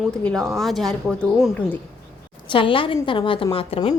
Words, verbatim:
మూతికి ఇలా జారిపోతూ ఉంటుంది. చల్లారిన తర్వాత మాత్రమే